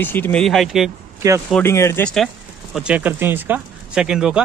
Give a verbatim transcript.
Seat मेरी height के, के अकॉर्डिंग एडजस्ट है। और चेक करते हैं इसका सेकंड रो का